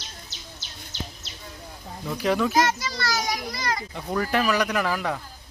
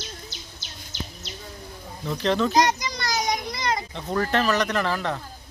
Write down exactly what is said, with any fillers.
നോക്കിയാ നോക്കിയാ full time വെള്ളത്തിലാണ്. കണ്ടാ